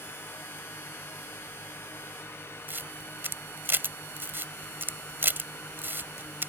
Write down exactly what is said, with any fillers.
(no speech)